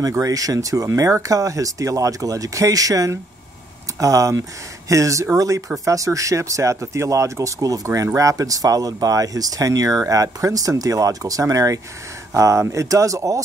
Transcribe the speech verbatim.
immigration to America, his theological education, um, his early professorships at the Theological School of Grand Rapids, followed by his tenure at Princeton Theological Seminary. Um, it does also